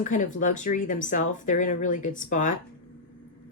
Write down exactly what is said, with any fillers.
kind of luxury themselves. They're in a really good spot.